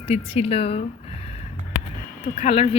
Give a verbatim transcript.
দিচ্ছিল তো খালার